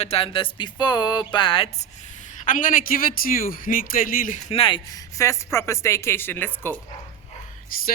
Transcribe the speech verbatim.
done this before, but I'm gonna give it to you. Nicelile. Nice. First proper staycation. Let's go. So